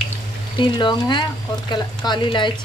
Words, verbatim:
तीन लौंग हैं और काली इलायची